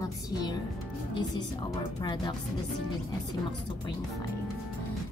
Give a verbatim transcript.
Here, this is our products, the Celine S C Max two point five.